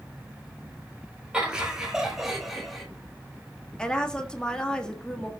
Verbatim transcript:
And as unto mine eyes it grew more